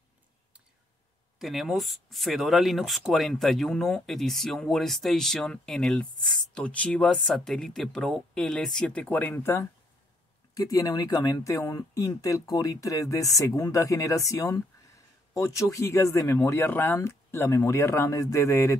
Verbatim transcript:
Tenemos Fedora Linux cuarenta y uno edición Workstation en el Toshiba Satellite Pro L setecientos cuarenta, que tiene únicamente un Intel Core i tres de segunda generación, ocho gigas de memoria RAM. La memoria RAM es D D R